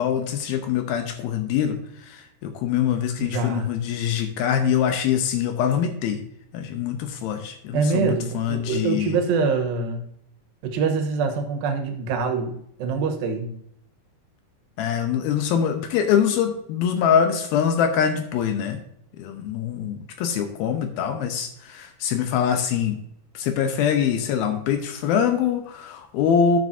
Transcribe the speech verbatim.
Não sei se você já comeu carne de cordeiro. Eu comi uma vez que a gente foi no Já. rodízio de carne e eu achei assim, eu quase vomitei. Eu achei muito forte. Eu não É sou muito mesmo? fã Eu, eu tive de. essa. Eu tive essa sensação com carne de galo. Eu não gostei. É, eu não eu não sou. mu- Porque eu não sou dos maiores fãs da carne de boi, né? Eu não. Tipo assim, eu como e tal, mas se me falar assim, você prefere, sei lá, um peito de frango ou